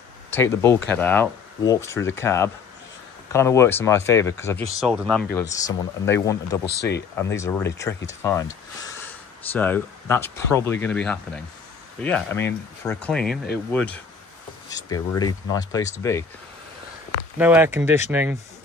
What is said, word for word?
take the bulkhead out, walk through the cab. Kind of works in my favour because I've just sold an ambulance to someone and they want a double seat, and these are really tricky to find. So that's probably going to be happening. But yeah, I mean, for a clean, it would just be a really nice place to be. No air conditioning.